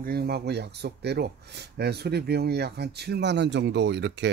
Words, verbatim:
고객님하고 약속대로 수리 비용이 약 한 칠만 원 정도 이렇게